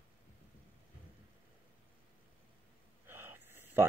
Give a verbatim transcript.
Fine.